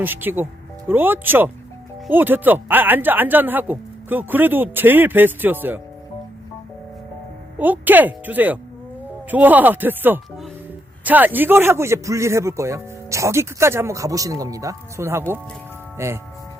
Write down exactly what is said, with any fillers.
시키고. 그렇죠. 오, 됐어. 아, 안전, 안전하고. 그, 그래도 제일 베스트였어요. 오케이. 주세요. 좋아. 됐어. 자, 이걸 하고 이제 분리를 해볼 거예요. 저기 끝까지 한번 가보시는 겁니다. 손하고. 예. 네.